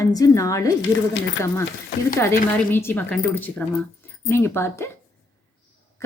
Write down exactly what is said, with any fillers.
அஞ்சு நாலு இருபதுன்னு இருக்காம்மா. இதுக்கு அதே மாதிரி மீச்சிமா கண்டுபிடிச்சிக்கிறோம்மா. நீங்கள் பார்த்து